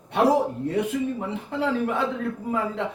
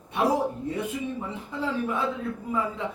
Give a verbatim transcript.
바로 예수님은 하나님의 아들일 뿐만 아니라